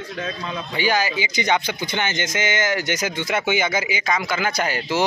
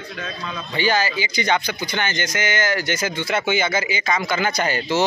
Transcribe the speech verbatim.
भैया एक चीज़ आपसे पूछना है, जैसे जैसे दूसरा कोई अगर ये काम करना चाहे तो